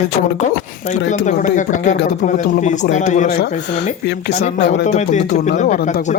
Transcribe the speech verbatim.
మనకు రైతులు ఇప్పటికే గత ప్రభుత్వంలో మనకు రైతు భరోసా పీఎం కిసాన్ ఎవరైతే పొందుతూ ఉన్నారో వారంతా కూడా